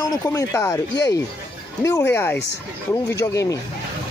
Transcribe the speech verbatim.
no comentário. E aí? Mil reais por um videogame